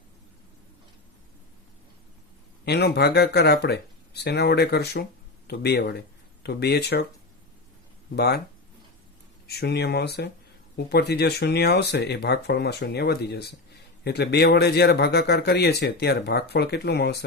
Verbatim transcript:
એનો ભાગાકાર આપણે શેના વડે કરશું તો બે વડે. તો બે છક બાર, શૂન્ય મળશે. ઉપરથી જે શૂન્ય આવશે એ ભાગફળમાં શૂન્ય વધી જશે. એટલે બે વડે જયારે ભાગાકાર કરીએ છીએ ત્યારે ભાગફળ કેટલું મળશે?